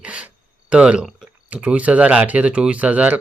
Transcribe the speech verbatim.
तर चोवीस हजार आठशे तर चोवीस हजार